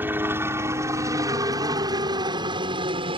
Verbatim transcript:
(no speech)